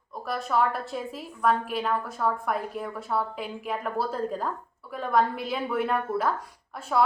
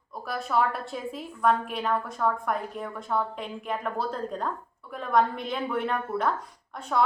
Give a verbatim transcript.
ఒక షార్ట్ వచ్చేసి వన్ కేనా, ఒక షార్ట్ ఫైవ్ కే, ఒక షార్ట్ టెన్ కే అట్లా పోతుంది కదా. ఒకవేళ వన్ మిలియన్ పోయినా కూడా ఆ షార్ట్